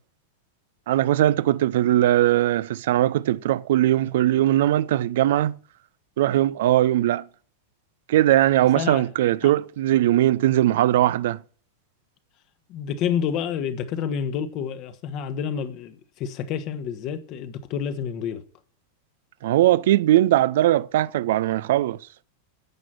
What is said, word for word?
عندك مثلا انت كنت في ال- في الثانويه كنت بتروح كل يوم كل يوم، انما انت في الجامعه تروح يوم اه يوم لا كده يعني، او اصل مثلا انا ك- تروح تنزل يومين تنزل محاضره واحده. بتمضوا بقى الدكاتره بيمضوا لكم، اصل احنا عندنا ما ب- في السكاشن بالذات الدكتور لازم يمضي لك. ما هو اكيد بيمضي على الدرجه بتاعتك بعد ما يخلص.